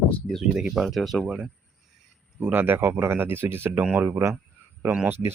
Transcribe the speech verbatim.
दिसुची देखि पारते सबुआडे पूरा देखो पूरा केनता दिसुची से डोंगर भी पूरा पूरा मस्त दिस